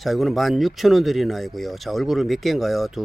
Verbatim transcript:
자, 이거는 만 육천 원들이 나이고요. 자, 얼굴은 몇 개인가요? 두